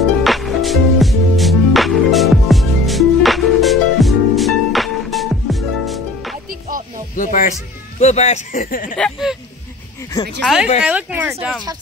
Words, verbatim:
I think, oh no. Bloopers. Bloopers. I, I look more dumb.